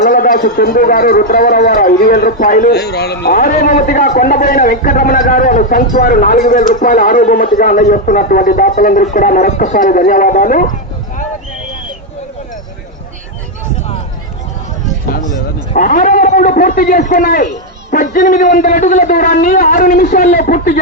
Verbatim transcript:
నల్లదాసు చందు గారు రుద్రవరవర ఐదు వేల రూపాయలు. ఆరో బహుమతిగా కొండపోయిన వెంకటరమణ గారు వాళ్ళు సంఖ్య వారు నాలుగు వేల రూపాయలు ఆరో బహుమతిగా అందజేస్తున్నటువంటి దాతలందరికీ కూడా మరొక్కసారి ధన్యవాదాలు. ఆరవ రౌండ్ పూర్తి చేసుకున్నాయి. పద్దెనిమిది వందల అడుగుల దూరాన్ని ఆరు నిమిషాల్లో పూర్తి